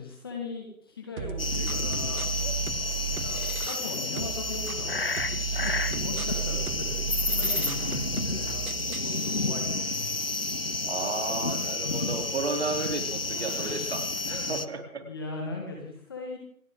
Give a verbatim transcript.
実際に被害を受けてから過去の水俣病院がもしかしたら怖いです。ああ、なるほど。コロナウイルスの次はそれですか。いやー、なんか実際